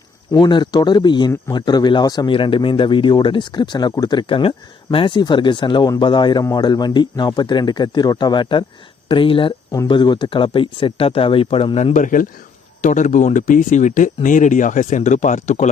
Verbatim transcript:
Owner தொடர்பு எண் மற்றும் விலாசம் இரண்டுமே இந்த வீடியோட டிஸ்கிரிப்ஷனில் கொடுத்துருக்காங்க. மேசி ஃபர்கசனில் ஒன்பதாயிரம் மாடல் வண்டி, நாற்பத்தி ரெண்டு கத்தி ரொட்டாவேட்டர், ட்ரெய்லர், ஒன்பது கொத்து கலப்பை செட்டாக தேவைப்படும் நண்பர்கள் தொடர்பு கொண்டு பேசிவிட்டு நேரடியாக சென்று பார்த்து கொள்ள